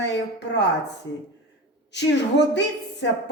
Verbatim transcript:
праці. Чи ж годиться